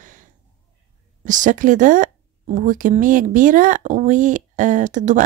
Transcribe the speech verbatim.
بالشكل ده وكمية كبيرة، وتدوا بقى